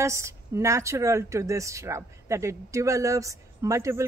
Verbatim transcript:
just natural to this shrub that it develops multiple